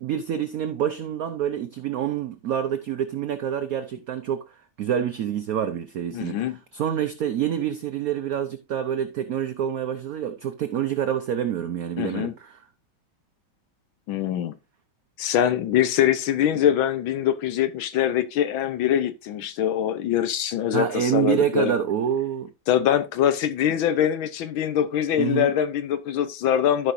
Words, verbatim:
bir serisinin başından böyle iki bin onlardaki üretimine kadar gerçekten çok güzel bir çizgisi var bir Hı serisinin. hı. Sonra işte yeni bir serileri birazcık daha böyle teknolojik olmaya başladı. Ya çok teknolojik araba sevemiyorum yani, Hı bilemedim. hı. Hmm. Sen bir serisi deyince ben bin dokuz yüz yetmişlerdeki M bir'e gittim, işte o yarış için Ha, özel M bir'e kadar. tasarladıkları. Oo. Tabii ben klasik deyince benim için Hı hı. bin dokuz yüz ellilerden bin dokuz yüz otuzlardan